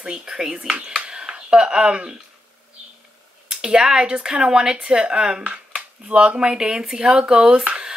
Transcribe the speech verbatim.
crazy. But um yeah, I just kind of wanted to um vlog my day and see how it goes.